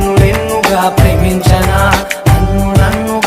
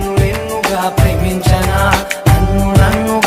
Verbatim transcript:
నిన్నుగా ప్రేమించగా నిన్ను నన్ను